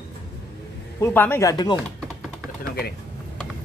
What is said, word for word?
Pulpame nggak dengung. Terus kene.